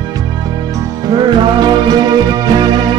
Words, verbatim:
For all